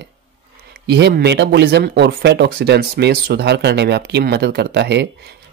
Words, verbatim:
यह मेटाबॉलिज्म और fat oxidants में सुधार करने में आपकी मदद करता है।